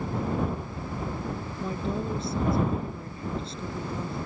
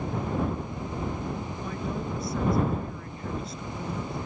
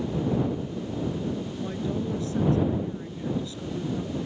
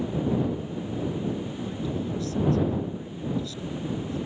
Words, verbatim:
My daughter since entering had discovered nothing.